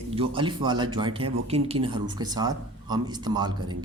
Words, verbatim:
जो अलिफ वाला जॉइंट है वो किन किन हरूफ के साथ हम इस्तेमाल करेंगे।